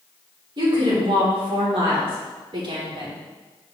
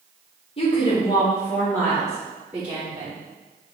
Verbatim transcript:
"You couldn't walk four miles," began Ben.